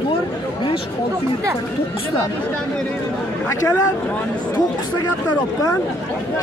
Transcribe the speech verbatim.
besh, olti, yetti, to'qqizta. Akalar, to'qqizta gaplar olibman.